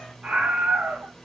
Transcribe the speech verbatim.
(no speech)